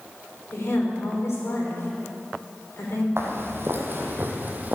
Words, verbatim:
To him, all his life, I think